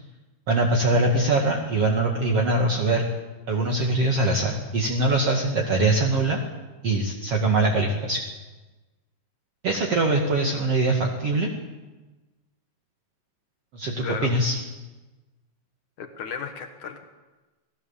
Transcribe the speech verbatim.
van a pasar a la pizarra y van a, y van a resolver algunos ejercicios al azar. Y si no los hacen, la tarea se anula y saca mala calificación. Esa creo que puede ser una idea factible. No sé, ¿tú claro. qué opinas? El problema es que actual,